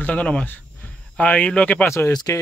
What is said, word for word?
Soltando nomás. Ahí lo que pasó es que